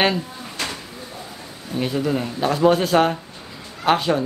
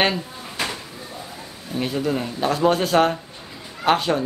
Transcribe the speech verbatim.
Yan. Ang isa dun eh. Lakas boses ha. Action.